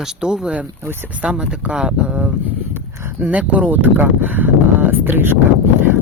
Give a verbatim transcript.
Влаштовує ось саме така е, некоротка е, стрижка.